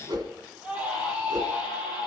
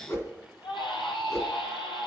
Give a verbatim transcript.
(no speech)